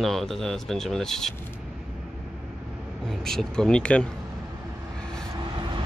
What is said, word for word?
No, to teraz będziemy lecieć przed pomnikiem.